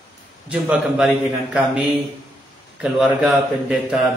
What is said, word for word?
Jumpa kembali dengan kami, keluarga Pendeta